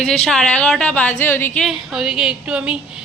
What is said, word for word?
এই যে সাড়ে এগারোটা বাজে, ওদিকে ওদিকে একটু আমি